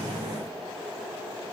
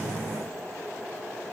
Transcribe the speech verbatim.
(no speech)